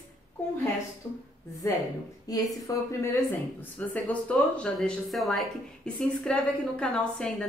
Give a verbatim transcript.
com o resto zero. E esse foi o primeiro exemplo. Se você gostou, já deixa seu like e se inscreve aqui no canal se ainda